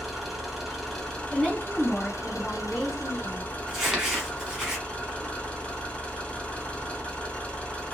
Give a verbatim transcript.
Commencing the morgue is by raising the